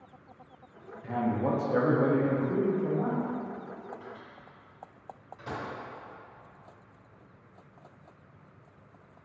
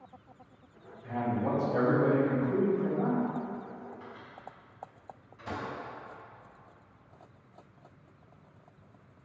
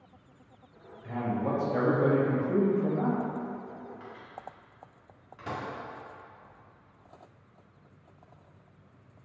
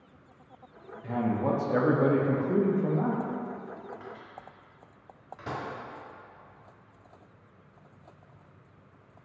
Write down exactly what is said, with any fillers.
And what's everybody concluding from that?